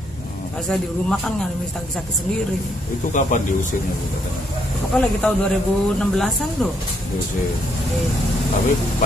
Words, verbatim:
Nah, saya di rumah kan ngalamin sakit sendiri. Itu kapan diusirnya? Pokoknya lagi tahun dua ribu enam belasan loh. Diusir. Iya. Tapi